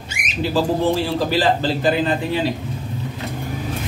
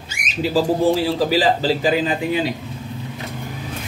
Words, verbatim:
Hindi ba bubungin yung kabila? Baligtarin natin yan eh.